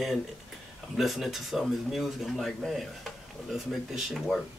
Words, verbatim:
And I'm listening to some of his music, I'm like, man, well, let's make this shit work.